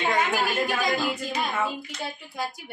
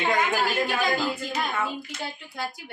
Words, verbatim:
নিমকিটা একটু খাচ্ছি।